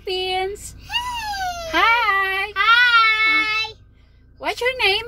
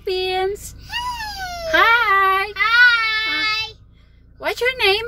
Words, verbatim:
Philippines. Hi. Hi. Hi. What's your name?